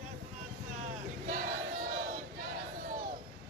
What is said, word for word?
शासनाचा